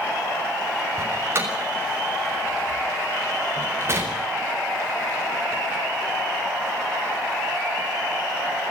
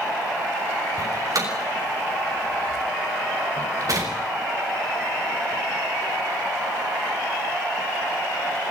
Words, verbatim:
(no speech)